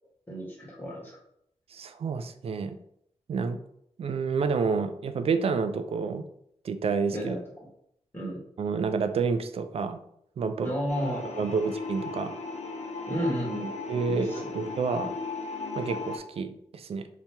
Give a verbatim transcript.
何聞くとかあるんですか？そうですね。なん、うん、まあでも、やっぱベタのとこって言ったらあれですけど、うん。うん、なんかラッドウィンプスとか、バンババブルチキンとか、うんうんうん。いう人は、まあ、結構好きですね。